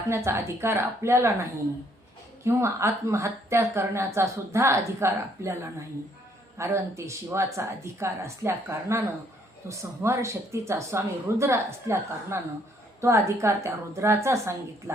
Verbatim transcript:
टाकण्याचा अधिकार आपल्याला नाही किंवा आत्महत्या करण्याचा सुद्धा अधिकार आपल्याला नाही, कारण ते शिवाचा अधिकार असल्या कारणानं, तो संहार शक्तीचा स्वामी रुद्र असल्या कारणानं तो अधिकार त्या रुद्राचा सांगितला।